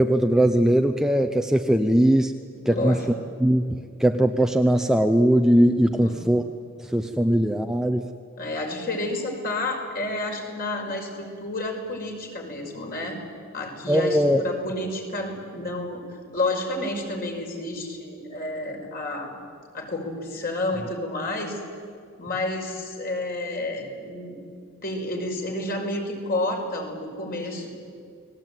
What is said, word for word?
Enquanto brasileiro quer, quer ser feliz, quer consumir, quer proporcionar saúde e conforto aos seus familiares. É, a diferença está, é, acho que na, na estrutura política mesmo, né? Aqui é, a estrutura política não... Logicamente também existe é, a, a corrupção e tudo mais, mas é, tem, eles, eles já meio que cortam no começo